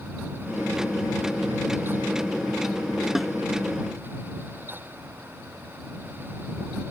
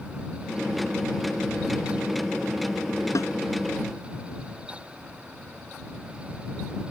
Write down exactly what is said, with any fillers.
(no speech)